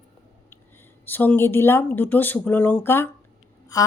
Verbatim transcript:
সঙ্গে দিলাম দুটো শুকনো লঙ্কা